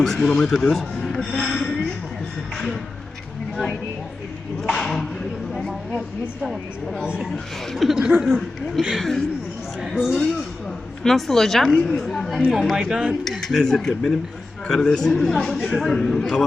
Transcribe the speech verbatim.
Bulamayı tadıyoruz. Nasıl hocam? Oh my god. Lezzetli. Benim karides tava